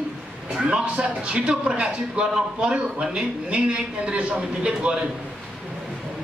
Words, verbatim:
नक्सा छिटो प्रकाशित गर्न पर्यो भन्ने निर्णय केन्द्रीय समितिले गर्यो।